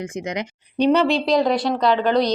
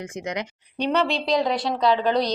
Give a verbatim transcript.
ತಿಳಿಸಿದ್ದಾರೆ. ನಿಮ್ಮ B P L ration ಕಾರ್ಡ್ಗಳು